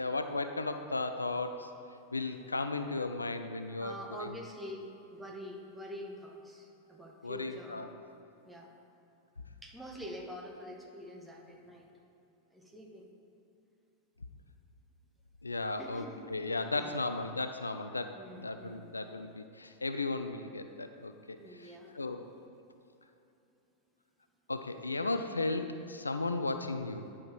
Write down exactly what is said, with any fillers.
Uh, what what kind of uh, thoughts will come into your mind? You Uh, know, in obviously, worry, worrying thoughts about worrying future. thoughts. Yeah, mostly like all of us experience that at night while sleeping. Yeah, okay, yeah, that's normal. That's normal. That that will- that will be everyone will get that. Okay, Yeah. so okay, you ever felt someone watching you?